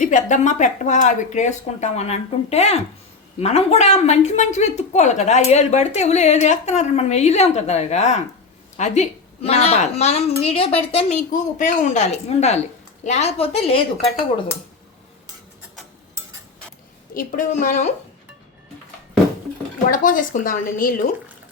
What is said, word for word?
పెద్దమ్మ పెట్టవా అవి ఇక్కడ వేసుకుంటామని అంటుంటే మనం కూడా మంచి మంచివి ఎత్తుక్కోవాలి కదా. ఏది పడితే ఎవరు ఏది వేస్తున్నారని మనం వేయలేము కదా. ఇక అది మనం వీడియో పెడితే మీకు ఉపయోగం ఉండాలి ఉండాలి లేకపోతే లేదు, పెట్టకూడదు. ఇప్పుడు మనం వడపోసేసుకుందామండి నీళ్ళు.